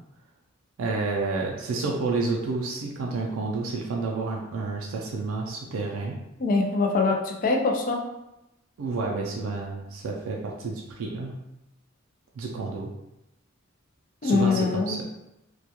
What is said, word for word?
Heu, c'est sûr pour les autos aussi, quand tu as un condo, c'est le fun d'avoir un un stationnement souterrain. Mais il va falloir que tu payes pour ça. Ouais, ben souvent, ça fait partie du prix, là, du condo. Souvent, c'est comme Mmh. ça.